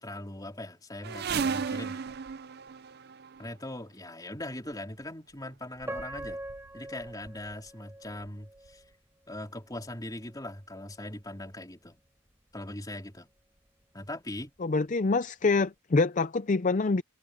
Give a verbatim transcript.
terlalu apa ya, saya nggak mikirin. Karena itu ya ya udah gitu kan, itu kan cuman pandangan orang aja. Jadi kayak nggak ada semacam uh, kepuasan diri gitulah kalau saya dipandang kayak gitu. Kalau bagi saya gitu. Nah tapi Oh berarti Mas kayak nggak takut dipandang